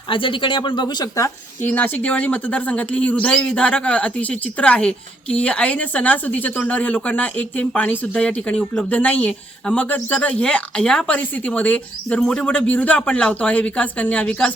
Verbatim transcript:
आज या ठिकाणी आपण बघू शकता की नाशिक देवळाली मतदारसंघातली ही हृदयविदारक अतिशय चित्र आहे की ऐन सणासुदीच्या तोंडावर ह्या लोकांना एक थेंब पाणी सुद्धा या ठिकाणी उपलब्ध नाहीये। मग जर हे या परिस्थितीमध्ये जर मोठे मोठे बिरुदं आपण लावतो आहे, विकास कन्या, विकास